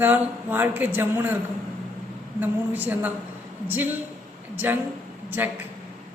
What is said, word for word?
வாழ்க்கை ஜம்முன்னு இருக்கும். இந்த மூணு விஷயம்தான். ஜில், ஜங், ஜக்.